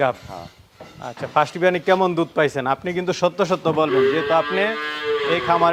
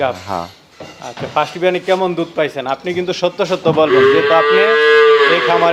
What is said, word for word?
হ্যাঁ আচ্ছা ফার্স্ট বিয়ানে কেমন দুধ পাইছেন আপনি কিন্তু সত্য সত্য বলবেন যেহেতু আপনি এই খামারে